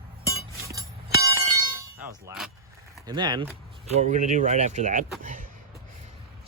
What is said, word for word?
That was loud. And then, what we're gonna do right after that